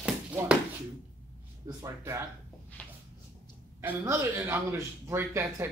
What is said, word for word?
one, two, just like that. And another, and I'm going to break that technique.